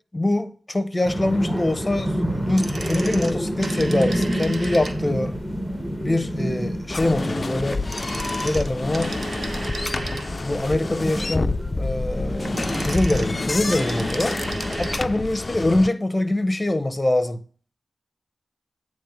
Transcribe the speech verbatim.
Bu çok yaşlanmış da olsa hız tutkunu bir motosiklet sevdalısı. Kendi yaptığı bir e, şey motoru. Böyle ne derler ona? Bu Amerika'da yaşayan e, Kızılderili, Kızılderili motoru. Hatta bunun üstünde örümcek motoru gibi bir şey olması lazım.